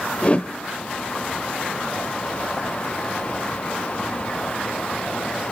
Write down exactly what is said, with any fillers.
(no speech)